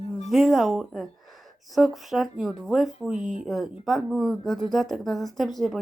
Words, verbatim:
wylał sok w szatni od W F u i, i pan był na dodatek na zastępstwie, bo